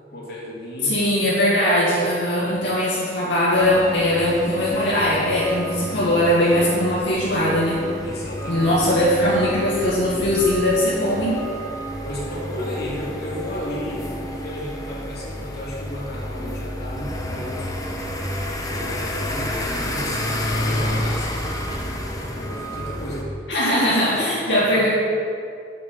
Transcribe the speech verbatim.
Sim, é verdade. Aham. Então essa fabada, ela é muito mais molhada. Ah, é, é como você falou, ela é bem mais como uma feijoada, né? Nossa, deve Exatamente. ficar muito gostoso no friozinho, deve ser bom, hein? Pois procura aí, eu, eu vou ali, dependendo do que vai ser, eu acho que o macarrão já tá pronto. Aí depois eu vou começar a fazer a massa. Tem tanta coisa. Já perdeu